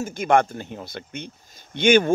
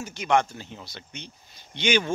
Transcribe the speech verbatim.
की बात नहीं हो सकती। ये वो